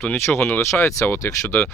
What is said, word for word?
то нічого не лишається. От якщо